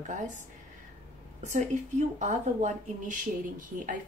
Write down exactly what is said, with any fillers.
guys. So if you are the one initiating here, I